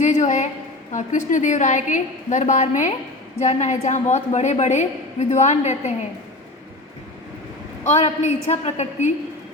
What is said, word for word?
मुझे जो है कृष्णदेव राय के दरबार में जाना है, जहाँ बहुत बड़े बड़े विद्वान रहते हैं, और अपनी इच्छा प्रकट की